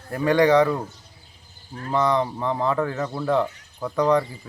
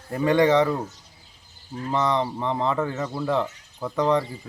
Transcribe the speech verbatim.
MLA గారు మా మా మాటలు వినకుండా కొత్త వారికి